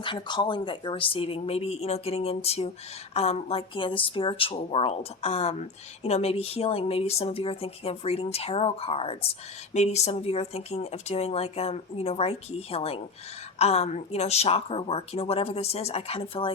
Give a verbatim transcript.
kind of calling that you're receiving, maybe, you know, getting into um, like, you know, the spiritual world, um, you know, maybe healing. Maybe some of you are thinking of reading tarot cards. Maybe some of you are thinking of doing like, um, you know, Reiki healing, um, you know, chakra work, you know, whatever this is. I kind of feel like